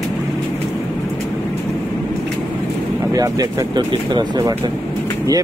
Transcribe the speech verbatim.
अभी आप देख सकते हो किस तरह से बात है। ये